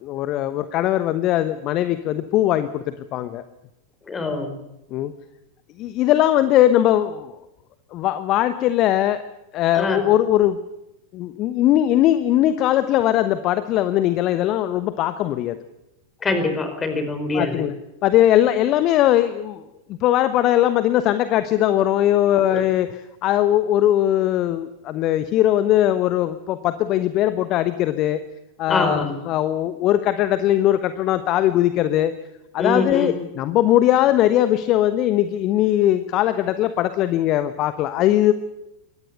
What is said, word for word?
ஒரு ஒரு கணவர் வந்து அது மனைவிக்கு வந்து பூ வாங்கி கொடுத்துட்டு இருப்பாங்க. ம். இ- இதெல்லாம் வந்து நம்ம வா- வாழ்க்கையில அஹ், ஒரு ஒரு இ- இன்னி இன்னி இன்னி காலத்துல வர அந்த படத்துல வந்து நீங்க எல்லாம் இதெல்லாம் ரொம்ப பார்க்க முடியாது. கண்டிப்பா, கண்டிப்பா முடியாது. பாத்தீங்களா? அது எல்லாம் எல்லாமே இப்போ வர படம் எல்லாம் பார்த்தீங்கன்னா சண்டை காட்சி தான் வரும். ஐயோ, அஹ் ஒ- ஒரு அந்த ஹீரோ வந்து ஒரு ப- பத்து பதினஞ்சு பேரை போட்டு அடிக்கிறது, ஆஹ் ஆமா. ஆஹ் ஒ- ஒரு கட்டடத்துல இன்னொரு கட்டடம் தாவி குதிக்கிறது. அதாவது ம்ஹ்ம். நம்ப முடியாத நிறைய விஷயம் வந்து இன்னைக்கு இன்னி காலகட்டத்துல படத்துல நீங்க பார்க்கலாம். அது